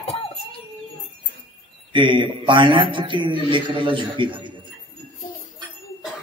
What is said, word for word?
ते पाळण्यात ते लेकराला झोपी घालतात.